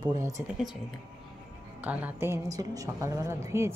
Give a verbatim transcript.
পড়ে আছে, দেখেছো? এই দেখো, কাল রাতে এনেছিল, সকালবেলা ধুয়েছি,